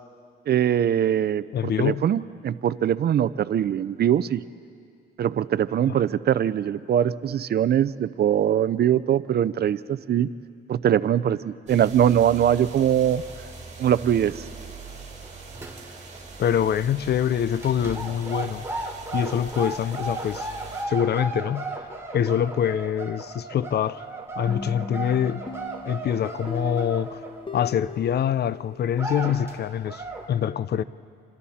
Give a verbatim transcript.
Eh, ¿En ¿Por vivo? teléfono? En, por teléfono no, terrible. En vivo sí, pero por teléfono me parece terrible. Yo le puedo dar exposiciones, le puedo en vivo todo, pero entrevistas sí. Por teléfono me parece... No, no, no hallo como, como la fluidez. Pero bueno, chévere, ese Pokémon es muy bueno. Y eso lo puedes, o sea, pues, seguramente, ¿no? Eso lo puedes explotar. Hay mucha gente que empieza como a hacer P R, a dar conferencias y se quedan en eso, en dar conferencias.